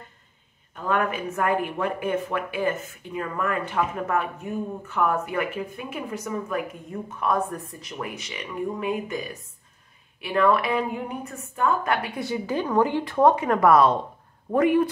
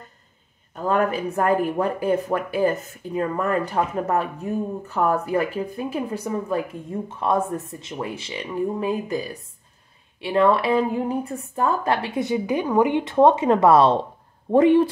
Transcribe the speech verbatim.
a lot of anxiety, what if, what if, in your mind, talking about you caused, you're like, you're thinking for some of like, you caused this situation, you made this, you know, and you need to stop that because you didn't. What are you talking about? What are you